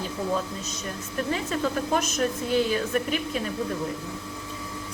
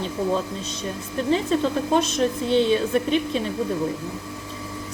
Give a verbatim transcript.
полотнище спідниці, то також цієї закріпки не буде видно.